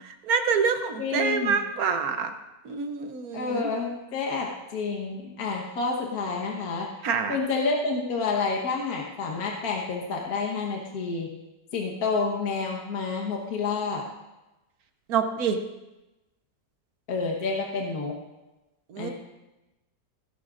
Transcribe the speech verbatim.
น่าจะเรื่องของเจ้จริงมากกว่าอืเออมเจ๊แอบจริงอ่ะข้อสุดท้ายนะคะค่ะคุณจะเลือกเป็นตัวอะไรถ้าหากสามารถแปลงเป็นสัตว์ได้ห้านาทีสิงโตแมวม้านกพิราบนกดิเออเจ๊ก็เป็นนกอ่ะไม่